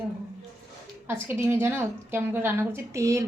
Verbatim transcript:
আজকে ডিমে জানো কেমন করে রান্না করছি, তেল